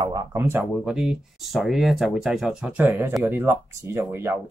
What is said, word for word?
啊，咁就會嗰啲水咧就會製作出出嚟咧，就嗰啲粒子就會幼